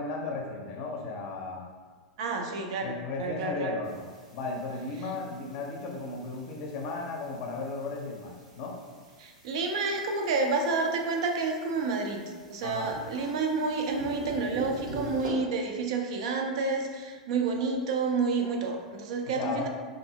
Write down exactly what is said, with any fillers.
Zelanda reciente, ¿no? O sea... Ah, sí, claro. Recién claro, claro, claro. Vale, entonces Lima, me has dicho que como que un fin de semana, como para ver Dolores y demás, ¿no? Lima es como que vas a darte cuenta que es como Madrid. O sea, Ajá. Lima es muy, es muy tecnológico, muy de edificios gigantes, muy bonito, muy, muy todo. Entonces quédate un fin de